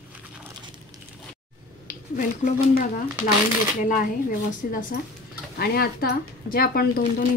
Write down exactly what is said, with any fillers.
Velcro पण बघा लावून घेतलेला आहे व्यवस्थित असा. आणि आता जे आपण दोन दोन